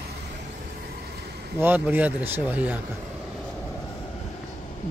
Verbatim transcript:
बहुत बढ़िया दृश्य भाई यहाँ का।